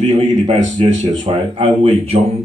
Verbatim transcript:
利用一个礼拜的时间写出来安慰 John